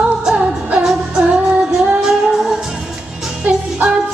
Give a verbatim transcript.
Brother, brother, brother, it's our